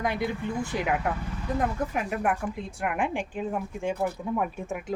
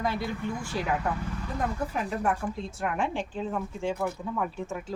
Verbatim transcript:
അതിൻ്റെ ഒരു ബ്ലൂ ഷെയ്ഡാട്ടോ. ഇത് നമുക്ക് ഫ്രണ്ടും ബാക്കും പ്ലീറ്ററാണ്. നെക്കിൽ നമുക്ക് ഇതേപോലെ തന്നെ മൾട്ടി ത്രെഡിൽ